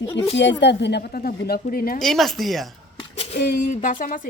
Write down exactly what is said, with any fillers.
পিঁয়াজ দা ধনিয়া পাতা দা গুলা করি না এই মাছ দিয়া এই বাসা মাছ